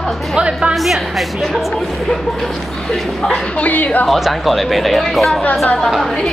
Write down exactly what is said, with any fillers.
我哋班啲人係邊？好熱啊！我揀過嚟俾你一個。得得得得。